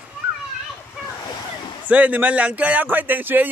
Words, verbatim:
所以你们两个要快点学。